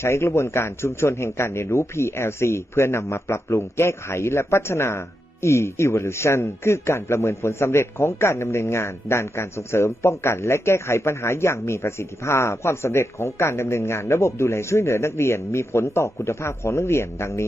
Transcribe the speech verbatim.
ใช้กระบวนการชุมชนแห่งการเรียนรู้ พี แอล ซี เพื่อนำมาปรับปรุงแก้ไขและพัฒนา E Evolution คือการประเมินผลสำเร็จของการดำเนินงานด้านการส่งเสริมป้องกันและแก้ไขปัญหาอย่างมีประสิทธิภาพความสำเร็จของการดำเนินงานระบบดูแลช่วยเหลือนักเรียนมีผลต่อคุณภาพของนักเรียนดังนี้